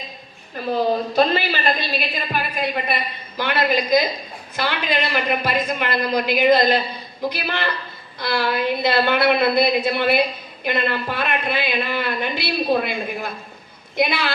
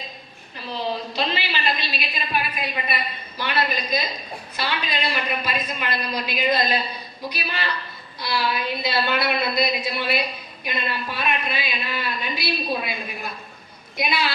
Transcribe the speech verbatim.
நம்ம தொன்மை மன்றத்தில் மிகச்சிறப்பாக செயல்பட்ட மாணவர்களுக்கு சான்றிதழ் மற்றும் பரிசும் வழங்கும் ஒரு நிகழ்வு. அதில் முக்கியமாக இந்த மாணவன் வந்து நிஜமாவே இவனை நான் பாராட்டுறேன், ஏன்னா நன்றியும் கூறுறேன் இவனுக்குங்களா. ஏன்னா